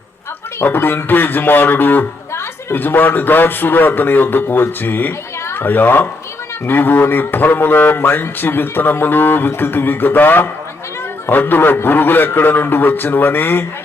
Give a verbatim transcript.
అప్పుడు ఇంటి యజమానుడు యజమాని దాసుడు అతని యొద్దకు వచ్చి, అయ్యా, నీవు నీ పొలములో మంచి విత్తనములు విత్తితివి కదా, అందులో పురుగులు ఎక్కడ నుండి వచ్చినవని